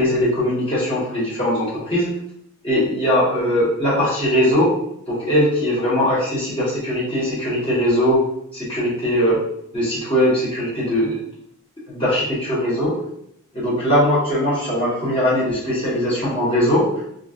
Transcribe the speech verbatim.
des communications entre les différentes entreprises. Et il y a euh, la partie réseau, donc elle qui est vraiment axée cybersécurité, sécurité réseau, sécurité euh, de site web, sécurité de, d'architecture réseau. Et donc là, moi actuellement, je suis sur ma première année de spécialisation en réseau.